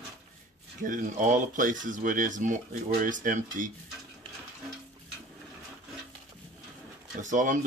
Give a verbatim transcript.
Get it in all the places where there's more, where it's empty. That's all I'm doing.